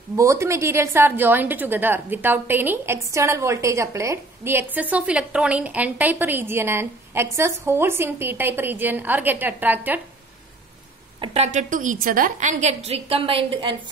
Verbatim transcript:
both materials are joined together without any external voltage applied, the excess of electron in n-type region and excess holes in p-type region are get attracted attracted to each other and get recombined and